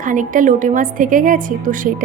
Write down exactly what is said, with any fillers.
খানিকটা লোটে মাছ থেকে গেছে, তো সেটা